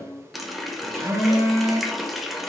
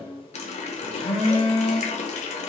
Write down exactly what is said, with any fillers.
(no speech)